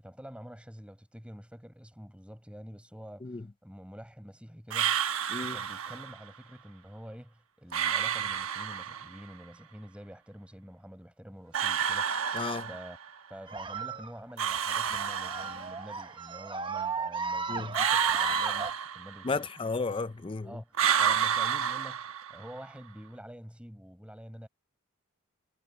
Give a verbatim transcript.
كان طالع مع منى الشاذلي لو تفتكر، مش فاكر اسمه بالظبط يعني، بس هو مم. م- ملحن مسيحي كده، مم. وكان بيتكلم على فكرة ان هو ايه العلاقة بين المسلمين والمسيحيين، وان المسيحيين ازاي بيحترموا سيدنا محمد وبيحترموا الرسول وكده. ف اه. ف- فكان بيقول لك ان هو عمل حاجات للن- للنبي، ان هو عمل آه، مم. دي كانت يعني اللي هو مدح في النبي وكده. مدح، اه اه. مم. اه فلما سألوه بيقول لك هو واحد بيقول عليا نسيب وبيقول عليا ان انا